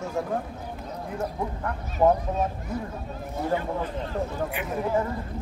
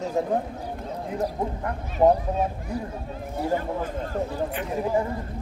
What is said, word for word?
Ini